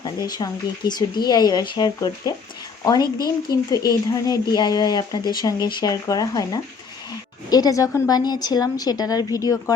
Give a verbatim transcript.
আপনাদের সঙ্গে কিছু ডিআইওয়াই শেয়ার করতে। অনেক দিন কিন্তু এই ধরনের ডিআইওয়াই আপনাদের সঙ্গে শেয়ার করা হয় না। এটা যখন বানিয়েছিলাম সেটার আর ভিডিও